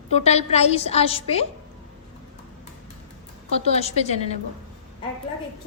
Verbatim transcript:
Total price আসবে কত আসবে জেনে নেব। এক লাখ